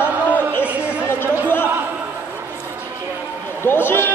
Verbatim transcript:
エスエス の記録はごじゅう